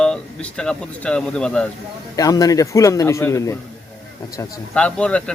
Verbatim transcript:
বিশ টাকা পঁচিশ টাকার মধ্যে বাজার আসবে আমদানিটা ফুল আমদানি শুরু হলে। আচ্ছা আচ্ছা তারপর একটা